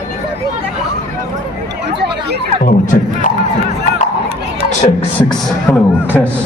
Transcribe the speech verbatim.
Oh, check. Check six. Hello, test.